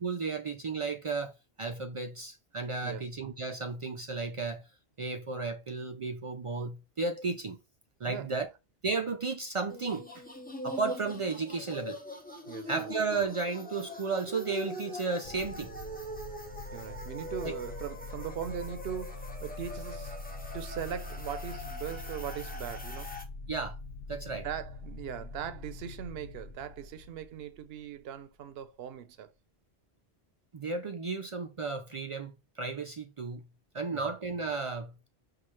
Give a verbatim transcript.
school they are teaching like uh, alphabets and uh, Yes. teaching uh, some things like uh, A for apple, B for ball. They are teaching like Yeah. that. They have to teach something apart from the education level. Yes. After uh, joining to school, also they will teach uh, same thing. You're right. We need to Like from from the home. They need to uh, teach us to select what is best or what is bad. You know yeah, that's right. that. Yeah, that decision maker. That decision maker need to be done from the home itself. They have to give some uh, freedom, privacy too, and not in a